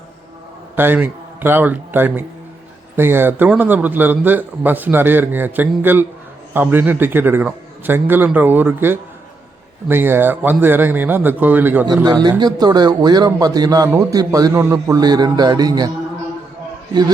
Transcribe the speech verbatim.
Timing, travel timing. நீங்கள் திருவனந்தபுரத்துலேருந்து bus நிறைய இருக்குங்க. செங்கல் அப்படின்னு டிக்கெட் எடுக்கணும். செங்கல்ன்ற ஊருக்கு நீங்கள் வந்து இறங்குனீங்கன்னா இந்த கோவிலுக்கு வந்து இந்த லிங்கத்தோட உயரம் பார்த்தீங்கன்னா நூற்றி பதினொன்று புள்ளி ரெண்டு அடிங்க.